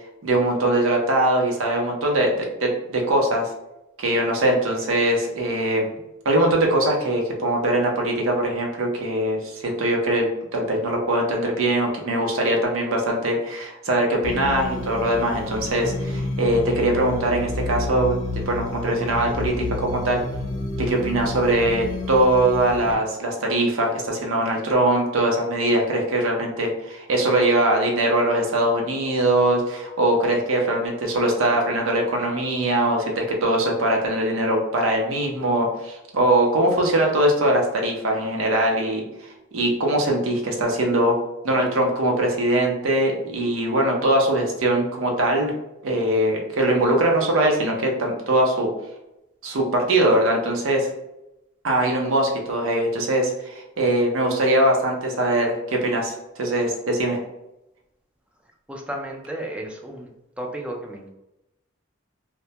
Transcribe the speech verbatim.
de un montón de tratados y sabe un montón de, de, de, de cosas que yo no sé. Entonces, eh, hay un montón de cosas que, que podemos ver en la política, por ejemplo, que siento yo que tal vez no lo puedo entender bien o que me gustaría también bastante saber qué opinas y todo lo demás. Entonces, eh, te quería preguntar en este caso, bueno, como te mencionaba de política como tal, ¿qué opinas sobre todas las, las tarifas que está haciendo Donald Trump, todas esas medidas? ¿Crees que realmente eso lo lleva dinero a los Estados Unidos? ¿O crees que realmente solo está arruinando la economía? ¿O sientes que todo eso es para tener dinero para él mismo? ¿O cómo funciona todo esto de las tarifas en general? ¿Y, y cómo sentís que está haciendo Donald Trump como presidente? Y bueno, toda su gestión como tal, eh, que lo involucra no solo a él, sino que toda su... su partido, ¿verdad? Entonces, a Elon Musk y todo ello. Entonces, eh, me gustaría bastante saber qué opinas. Entonces, decime. Justamente es un tópico que me